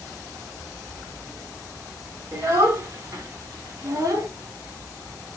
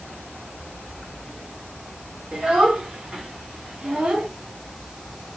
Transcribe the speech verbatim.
Hello? Hello?